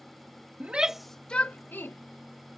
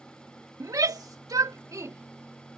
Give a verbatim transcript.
Mister Peep!